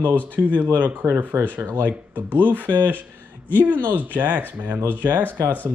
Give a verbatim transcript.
Those toothy little critter fish are like the bluefish, even those jacks, man. Those jacks got some